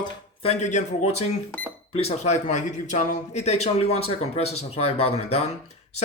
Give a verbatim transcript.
Thank you again for watching. Please subscribe to my YouTube channel. It takes only one second. Press the subscribe button and done.